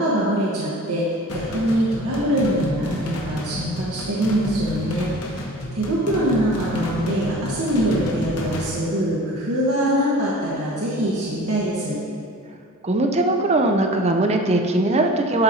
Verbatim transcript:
が漏れちゃって逆にトラブルになったりが頻発してるんですよね。手袋の中の汗や汗によるエアコンを防ぐ工夫が何かあったらぜひ知りたいです。ゴム手袋の中が蒸れて気になるときは、